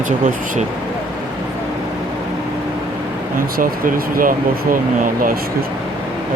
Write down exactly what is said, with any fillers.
Çok hoş bir şey. Emsal hatları hiçbir zaman boş olmuyor Allah'a şükür.